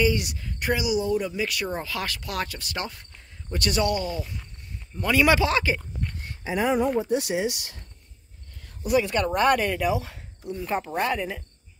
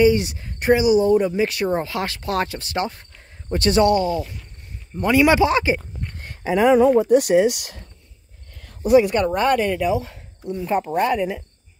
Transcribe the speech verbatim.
Today's trailer load of mixture of hodgepodge of stuff, which is all money in my pocket. And I don't know what this is. Looks like it's got a rad in it though. Aluminum copper rad in it.